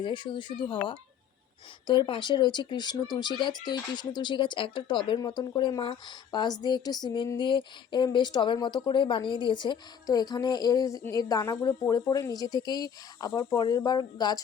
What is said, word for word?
যায় শুধু শুধু হওয়া। তো এর পাশে রয়েছে কৃষ্ণ তুলসী গাছ। তো এই কৃষ্ণ তুলসী গাছ একটা টবের মতন করে মা পাশ দিয়ে একটু সিমেন্ট দিয়ে বেশ টবের মতো করে বানিয়ে দিয়েছে। তো এখানে এর এর দানাগুলো পড়ে পড়ে নিজে থেকেই আবার পরের বার গাছ